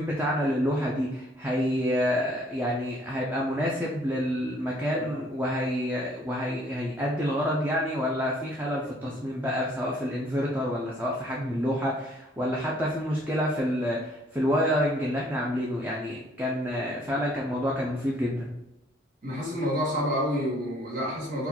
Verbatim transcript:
بتاعنا للوحة دي هي يعني هيبقى مناسب للمكان وهي وهي هيأدي الغرض يعني، ولا في خلل في التصميم بقى سواء في الانفرتر ولا سواء في حجم اللوحة، ولا حتى في مشكلة في ال في الوايرنج اللي احنا عاملينه؟ يعني كان فعلا كان الموضوع كان مفيد جدا. انا حاسس الموضوع صعب قوي، ولا حاسس الموضوع